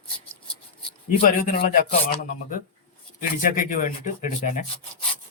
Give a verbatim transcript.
ഈ പരുവത്തിനുള്ള ചക്ക വേണം നമുക്ക് ഇടിച്ചക്കയ്ക്ക് വേണ്ടിയിട്ട് എടുക്കാനേ.